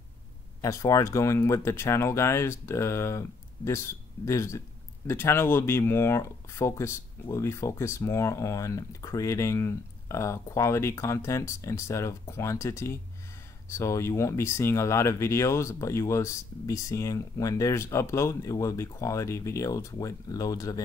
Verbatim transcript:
as far as going with the channel, guys, uh, this this the channel will be more focus will be focused more on creating uh, quality content instead of quantity. So you won't be seeing a lot of videos, but you will be seeing, when there's upload, it will be quality videos with loads of